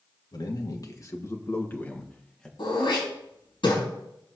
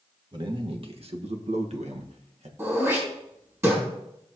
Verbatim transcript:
But in any case, it was a blow to him.